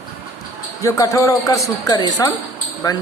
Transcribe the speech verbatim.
जो कठोर होकर सूखकर रेशम बन